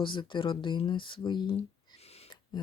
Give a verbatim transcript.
Возити родини свої,